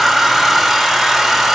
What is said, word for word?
(no speech)